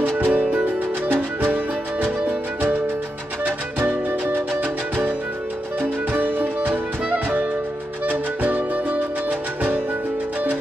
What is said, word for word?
(no speech)